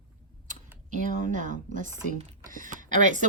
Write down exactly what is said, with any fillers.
You don't know. Let's see. All right, so